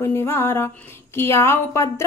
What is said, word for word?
निवारा, किया उपद्रव